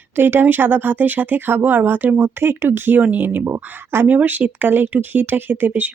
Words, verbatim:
তো এটা আমি সাদা ভাতের সাথে খাবো, আর ভাতের মধ্যে একটু ঘিও নিয়ে নিব। আমি আবার শীতকালে একটু ঘিটা খেতে বেশি